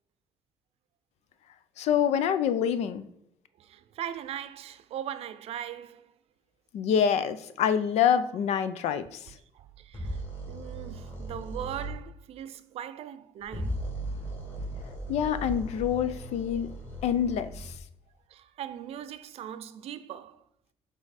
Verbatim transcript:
So, when are we leaving? Friday night, overnight drive. Yes, I love night drives. Mm, the world feels quieter at night, Yeah, and roll feel endless. and music sounds deeper.